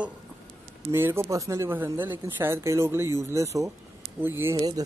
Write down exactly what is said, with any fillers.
मेरे को पर्सनली पसंद है, लेकिन शायद कई लोगों के लिए यूजलेस हो, वो ये है द